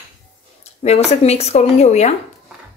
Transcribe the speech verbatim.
व्यवस्थित मिक्स करून घेऊया।